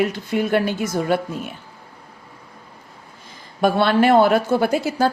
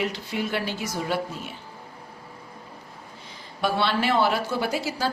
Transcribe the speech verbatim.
Guilt feel करने की ज़रूरत नहीं है। भगवान ने औरत को पता है कितना